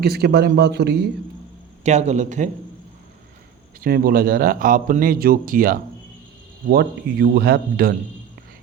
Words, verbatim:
किसके बारे में बात हो रही है, क्या गलत है, इसमें बोला जा रहा है आपने जो किया, व्हाट यू हैव डन,